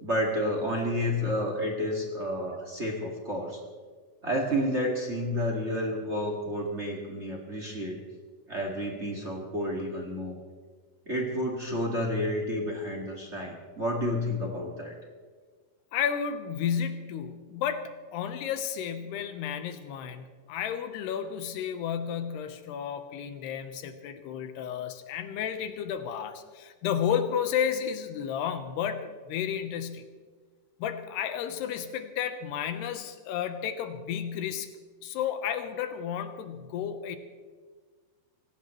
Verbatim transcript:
but uh, only if uh, it is uh, safe, of course. I feel that seeing the real work would make me appreciate every piece of gold even more. It would show the reality behind the shrine. What do you think about that? I would visit too, but only a safe, well managed mine. I would love to see worker crush rock, clean them, separate gold dust, and melt into the bars. The whole process is long but very interesting. But I also respect that miners uh, take a big risk, so I wouldn't want to go it.